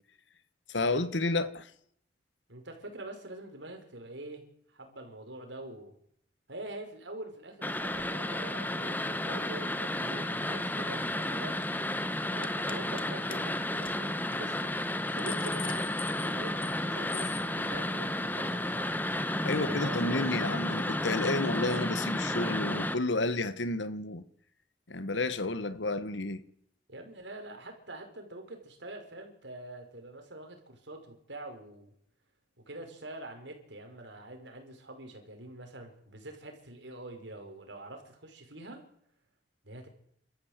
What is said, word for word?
فقلت ليه لا. انت الفكرة بس لازم دماغك تبقى ايه، حابة الموضوع ده، و هي هي في الاول وفي الاخر هتبقى حاجة هواية. بس خليك تتمرن كده وانت قاعد في البيت. ايوه كده طمني يا عم، انا كنت قلقان والله وانا بسيب الشغل وكله قال لي هتندم و... يعني بلاش اقول لك بقى قالوا لي ايه. يا ابني لا لا، حتى حتى انت ممكن تشتغل، فاهم، ت- تبقى مثلا واخد كورسات وبتاع و... وكده تشتغل على النت. يا عم انا عندي عندي صحابي شغالين مثلا بالذات في حتة الاي اي دي، لو لو عرفت تخش فيها دي